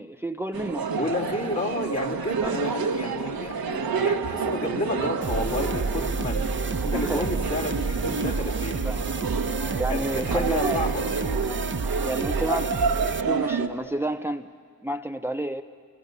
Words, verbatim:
في جول منه ولا في اه يعني في يعني جاب لنا جرصه والله كنت اتمنى كان متواجد فعلا في الثلاثه يعني كنا يعني كمان شو مش لما زيدان كان معتمد عليه